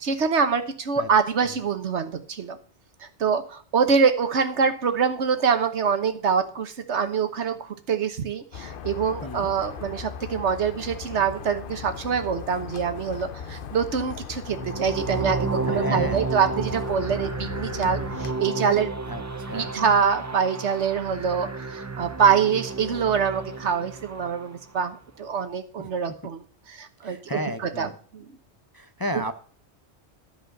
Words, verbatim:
সেখানে আমার কিছু আদিবাসী আচ্ছা। বন্ধু-বান্ধব ছিল। তো ওদের ওখানকার প্রোগ্রামগুলোতে আমাকে অনেক দাওয়াত করছে। তো আমি ওখানেও ঘুরতে গেছি এবং আ হুম। মানে সবথেকে মজার বিষয় ছিল আমি তাদেরকে সবসময় বলতাম যে আমি হলো নতুন কিছু খেতে চাই যেটা আমি আগে কখনো খাই নাই। তো আপনি যেটা বললেন এই বিন্নি চাল, এই চালের আচ্ছা। পিঠা বা এই চালের হলো আ পায়েস এগুলো ওরা আমাকে খাওয়াইছে এবং আমার মনে হচ্ছে বাহ! এটা অনেক অন্যরকম আরকি হ্যাঁ, অভিজ্ঞতা। একদম। হ্যাঁ, হুম। আপ